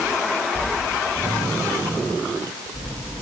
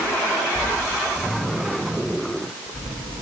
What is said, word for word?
(no speech)